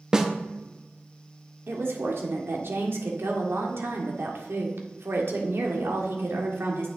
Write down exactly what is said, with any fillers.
It was fortunate that James could go a long time without food, for it took nearly all he could earn from his